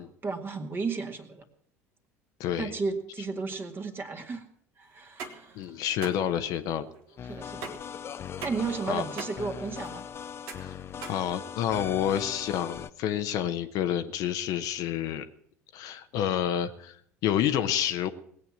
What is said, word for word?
不然会很危险什么的。但对，其实这些都是都是假的。嗯，学到了，学到了。是的，是的。那你有什么冷好，知识给我分享吗？好，那我想分享一个的知识是，呃，有一种食物